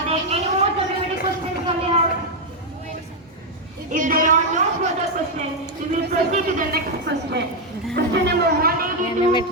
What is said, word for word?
Any more supplementary questions from the house? If there are no further questions, we will proceed to the next question. Question number one eighty-two.